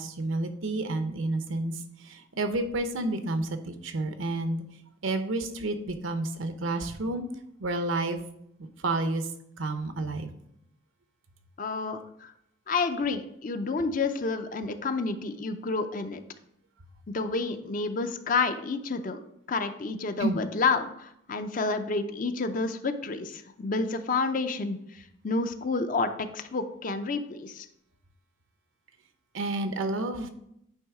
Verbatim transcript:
humility and innocence. Every person becomes a teacher, and every street becomes a classroom where life values come alive. Uh, I agree. You don't just live in a community, you grow in it. The way neighbors guide each other, correct each other with love, and celebrate each other's victories builds a foundation no school or textbook can replace. And I love